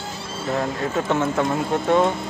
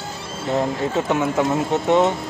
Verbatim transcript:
Dan itu teman-temanku tuh